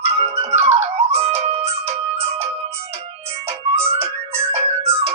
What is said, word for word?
(no speech)